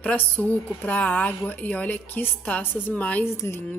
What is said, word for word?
para suco, para água. E olha que taças mais lindas.